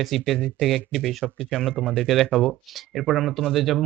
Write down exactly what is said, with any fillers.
CPS দিক থেকে active এই সবকিছু আমরা তোমাদেরকে দেখাবো। এরপর আমরা তোমাদের যাব